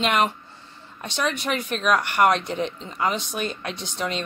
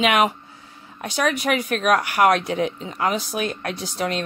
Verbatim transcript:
Now, I started trying to figure out how I did it, and honestly, I just don't even